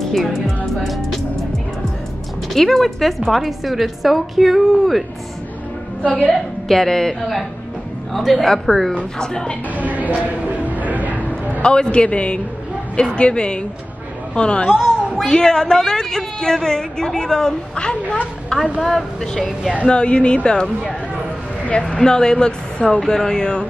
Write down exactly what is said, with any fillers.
Cute. I know, but I think it's even with this bodysuit, it's so cute. So get it? Get it. Okay. I'll do it. Approved. I'll do it. Oh, it's giving. It's giving. Hold on. Oh, wait. Yeah, no, there's it's giving. You oh, need them. I love I love the shave, yes. No, you need them. Yes. Yes. No, they look so good on you.